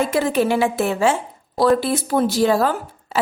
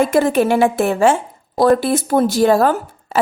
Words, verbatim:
அரைக்கிறதுக்கு என்னென்ன தேவை, ஒரு டீஸ்பூன் ஜீரகம்,